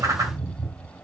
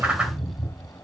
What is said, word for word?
(no speech)